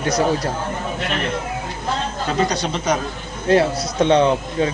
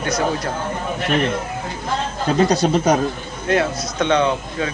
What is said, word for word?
Kasi ako dyan. Sige. Sebentar, sebentar. Iya, setelah